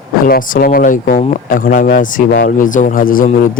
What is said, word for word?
Hello, আসসালামু আলাইকুম। এখন আমি আছি বাউল মির্জাপুর হাজি জমির